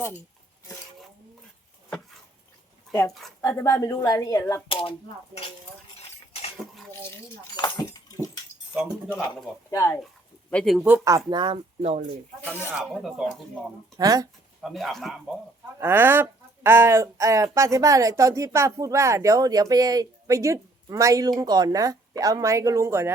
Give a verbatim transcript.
อนแต่อาจารย์บ้านไม่รู้รายละเอียดหลับก่อนหลับแล้วมีอะไรนี่หลับแล้วสองทุ่มจะหลับแล้วบอกใช่ไปถึงปุ๊บอาบน้ำนอนเลยทำไม่อาบเพราะแต่สองทุ่มนอนฮะทำไม่อาบน้ำบ่อาบอ่าอ่าป้าที่บ้านเลยตอนที่ป้าพูดว่าเดี๋ยวเดี๋ยวไปไปยึดไมค์ลุงก่อนนะไปเอาไมค์กับลุงก่อนนะ